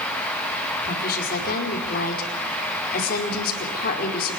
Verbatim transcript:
Confucius again replied, "Ascendants could partly be supported